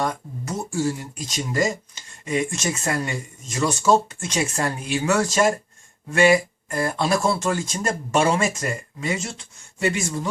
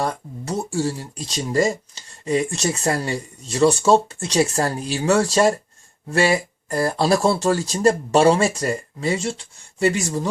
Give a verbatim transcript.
Bu ürünün içinde üç eksenli jiroskop, üç eksenli ivme ölçer ve ana kontrol içinde barometre mevcut ve biz bunu